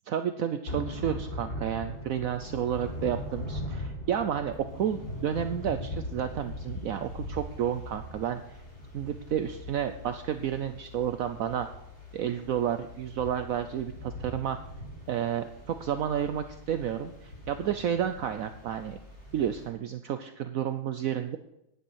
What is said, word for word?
Tabii tabii çalışıyoruz kanka, yani freelancer olarak da yaptığımız. Ya ama hani okul döneminde açıkçası zaten bizim yani okul çok yoğun kanka. Ben şimdi bir de üstüne başka birinin işte oradan bana elli dolar yüz dolar vereceği bir tasarıma e, çok zaman ayırmak istemiyorum. Ya bu da şeyden kaynaklı, hani biliyorsun hani bizim çok şükür durumumuz yerinde.